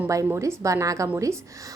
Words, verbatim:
বোম্বাই মরিচ বা নাগা মরিচ